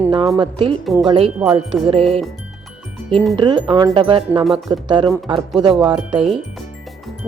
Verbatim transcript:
நாமத்தில் உங்களை வாழ்த்துகிறேன். இன்று ஆண்டவர் நமக்கு தரும் அற்புத வார்த்தை,